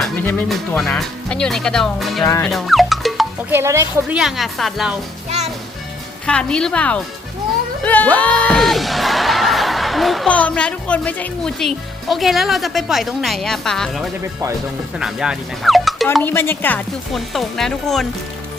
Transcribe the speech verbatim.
ไม่ใช่ไม่มีตัวนะมันอยู่ในกระดองมันอยู่ในกระดองโอเคเราได้ครบหรือยังอ่ะสัตว์เราขาดนี้หรือเปล่าว้ายงูปลอมนะทุกคนไม่ใช่งูจริงโอเคแล้วเราจะไปปล่อยตรงไหนอ่ะป๊าเราก็จะไปปล่อยตรงสนามหญ้าดีไหมครับตอนนี้บรรยากาศคือฝนตกนะทุกคน